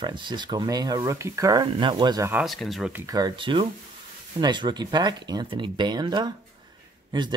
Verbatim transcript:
Francisco Mejia rookie card, and that was a Hoskins rookie card too. A nice rookie pack. Anthony Banda. Here's the